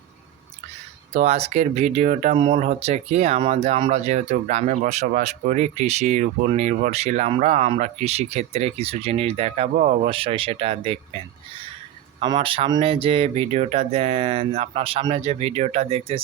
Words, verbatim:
তো আজকের ভিডিওটা মূল হচ্ছে কি, আমাদের আমরা যেহেতু গ্রামে বসবাস করি, কৃষির উপর নির্ভরশীল আমরা আমরা কৃষি ক্ষেত্রে কিছু জিনিস দেখাবো, অবশ্যই সেটা দেখবেন। আমার সামনে যে ভিডিওটা আপনার সামনে যে ভিডিওটা দেখতে